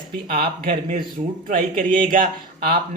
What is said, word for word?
Recipe आप घर में ज़रूर ट्राई करिएगा। आप